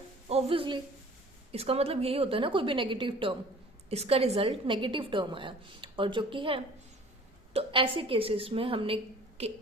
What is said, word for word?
Obviously इसका मतलब यही होता है ना, कोई भी नेगेटिव टर्म, इसका रिजल्ट नेगेटिव टर्म आया, और जो कि है। तो ऐसे केसेस में हमने